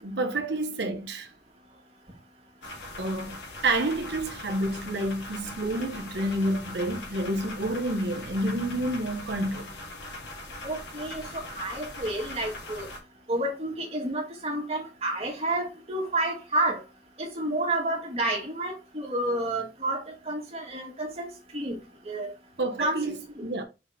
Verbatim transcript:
Perfectly said. Uh, Tiny little habits like this slowly retrain your brain, reducing overthinking and giving you more control. Okay, so I feel like uh, overthinking is not sometimes I have to fight hard. It's more about guiding my th- uh, thought consent, uh, consistently. Uh, Perfectly, consist- yeah.